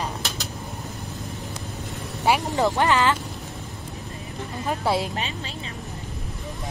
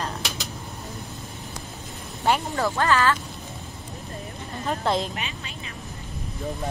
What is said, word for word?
Bán cũng được quá ha. Ăn thối tiền. Bán mấy năm.